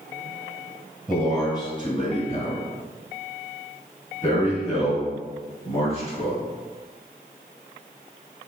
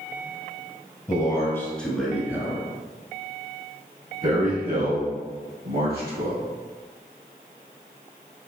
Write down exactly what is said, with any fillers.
Pillars to Lady Power. Berry Hill, March twelfth.